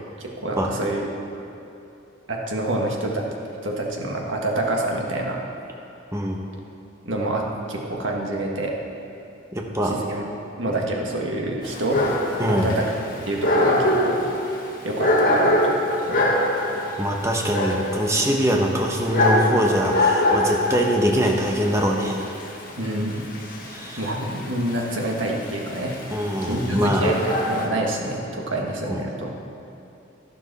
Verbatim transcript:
結構やっぱそういうあっちの方の人たち、人たちのなんか温かさみたいなのもあ結構感じれて、やっぱ自然のだけのそういう人を温かくっていうところが結構良かったな。まあ確かにシビアな都心の方じゃ、まあ、絶対にできない体験だろうね。うん。いやみんな冷たいっていうかね。うん。まあないしね、都会に住んでると。